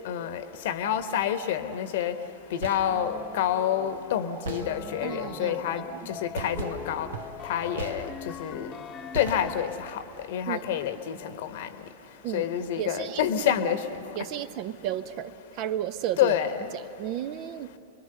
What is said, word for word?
呃想要筛选那些比较高动机的学员，所以他就是开这么高，他也就是对他来说也是好的，因为他可以累积成功案例。所以这是一个正向的循环，也是一层 filter。它如果设置这样，嗯。